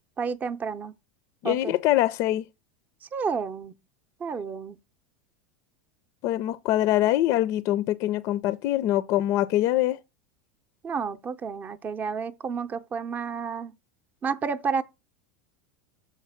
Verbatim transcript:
para ir temprano. Yo Ok. diría que a las seis Sí, está bien. podemos cuadrar ahí alguito, un pequeño compartir, no como aquella vez. No, porque aquella vez como que fue más, más preparativo.